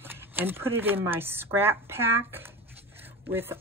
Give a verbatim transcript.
and put it in my scrap pack with